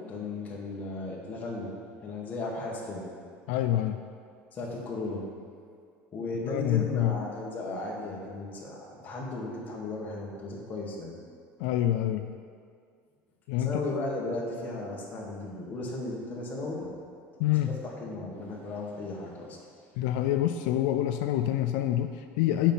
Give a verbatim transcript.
كان كان اتلغى لنا، كان زي ابحاث كده ايوه ايوه ساعة الكورونا. وتاني ترم امم كان زي عادي يعني، كان امتحنت وجبت الحمد لله حلو، كنت بذاكر كويس يعني. ايوه ايوه يعني انت ثانوي بقى اللي بدأت فيها استعجل جدا، أولى ثانوي وتانية ثانوي كنتش امم بفتح كلمة، وأنا بعرف أي حاجة أصلا. ده هي بص، هو اولى ثانوي وثانيه ثانوي دول هي اي